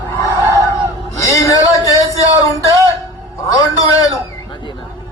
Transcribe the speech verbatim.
ఈ నెల కేసీఆర్ ఉంటే రెండు వేలు